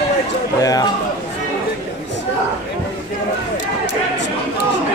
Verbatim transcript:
Yeah.